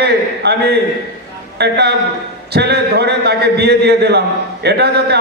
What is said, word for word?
আমি একটা ছেলে ধরে তাকে বিয়ে দিয়ে দিলাম, এটা যাতে